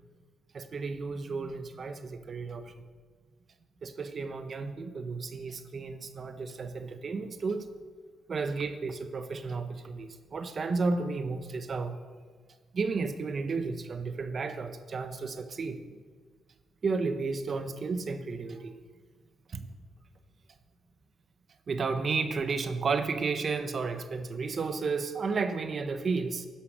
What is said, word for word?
has played a huge role in spice as a career option, especially among young people who see screens not just as entertainment tools but as gateways to professional opportunities. What stands out to me most is how gaming has given individuals from different backgrounds a chance to succeed purely based on skills and creativity, without need traditional qualifications or expensive resources. Unlike many other fields,